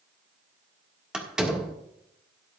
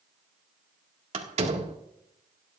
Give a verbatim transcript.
(no speech)